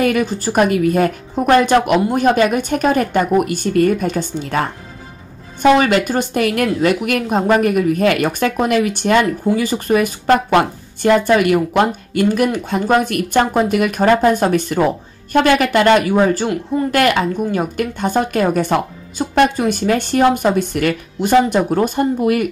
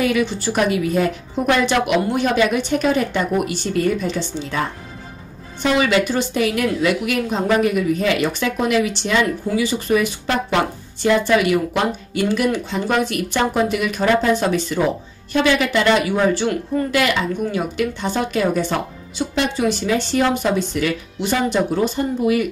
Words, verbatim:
를 구축하기 위해 포괄적 업무 협약을 체결했다고 이십이일 밝혔습니다. 서울 메트로스테이는 외국인 관광객을 위해 역세권에 위치한 공유 숙소의 숙박권, 지하철 이용권, 인근 관광지 입장권 등을 결합한 서비스로 협약에 따라 유월 중 홍대, 안국역 등 다섯 개 역에서 숙박 중심의 시험 서비스를 우선적으로 선보일